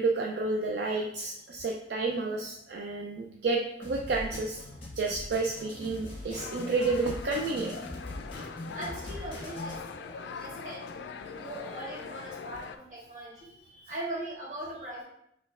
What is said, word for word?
to control the lights, set timers, and get quick answers just by speaking is incredibly convenient. I'm still a bit hesitant to go all in on a smart home technology. I worry about a privacy